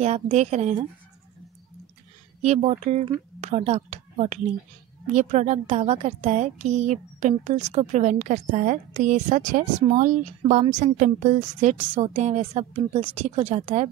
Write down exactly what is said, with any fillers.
ये आप देख रहे हैं, ये बॉटल प्रोडक्ट बॉटलिंग ये प्रोडक्ट दावा करता है कि ये पिंपल्स को प्रिवेंट करता है। तो ये सच है, small bumps and pimples zits होते हैं वैसा पिंपल्स ठीक हो जाता है।